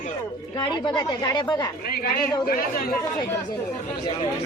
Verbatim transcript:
गाडी बघा, त्या गाड्या बघा, गाड्या जाऊ दे.